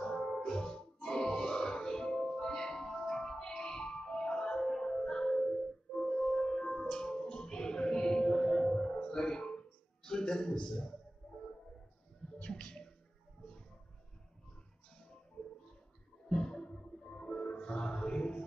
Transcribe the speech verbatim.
털 떼는 거 있어요? 여기. 아,